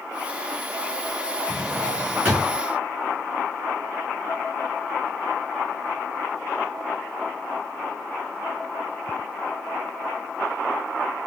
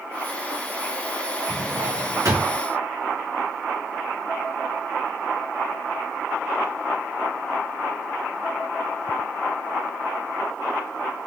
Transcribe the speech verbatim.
(no speech)